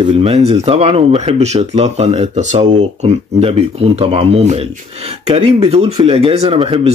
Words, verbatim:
بالمنزل طبعا وما بحبش اطلاقا التسوق، ده بيكون طبعا ممل. كريم بتقول في الاجازه انا بحب